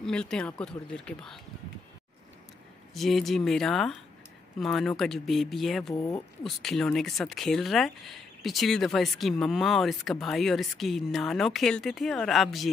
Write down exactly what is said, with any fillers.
मिलते हैं आपको थोड़ी देर के बाद। ये जी मेरा मानो का जो बेबी है वो उस खिलौने के साथ खेल रहा है। पिछली दफ़ा इसकी मम्मा और इसका भाई और इसकी नानो खेलते थे और अब ये